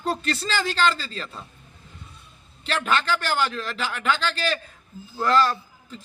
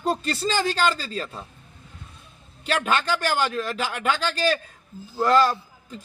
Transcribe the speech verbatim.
को किसने अधिकार दे दिया था कि आप ढाका पे आवाज ढाका के